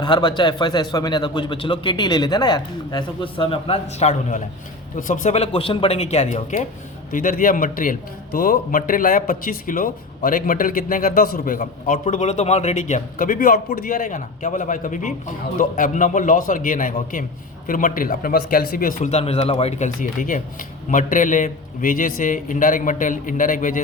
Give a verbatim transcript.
हर बच्चा F Y से S Y में नहीं आता, कुछ बच्चे लोग के टी ले लेते हैं ना यार, ऐसा कुछ समय अपना स्टार्ट होने वाला है। तो सबसे पहले क्वेश्चन पढ़ेंगे क्या दिया, ओके। तो इधर दिया मटेरियल, तो मटेरियल आया पच्चीस किलो और एक मटेरियल कितने का, दस रुपये का। आउटपुट बोलो तो माल रेडी किया, कभी भी आउटपुट दिया रहेगा ना, क्या बोला भाई, कभी भी तो एबनॉर्मल लॉस और गेन आएगा, ओके। फिर मटेरियल अपने पास कैल्सी भी है, सुल्तान मिर्ज़ा वाइट कैल्सी है, ठीक है। मटेरियल है, वेजेस है, इनडायरेक्ट मटेरियल, इनडायरेक्ट वेजेस,